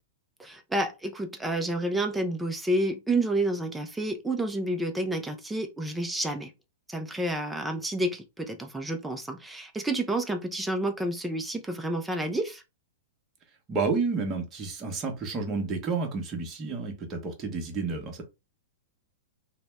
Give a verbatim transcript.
Bah, écoute, heu, j'aimerais bien peut-être bosser une journée dans un café ou dans une bibliothèque d'un quartier où je vais jamais. Ça me ferait, heu, un petit déclic peut-être, enfin je pense, hein. Est-ce que tu penses qu'un petit changement comme celui-ci peut vraiment faire la diff? Bah oui, oui, même un petit un simple changement de décor, hein, comme celui-ci, hein, il peut t'apporter des idées neuves, hein, ça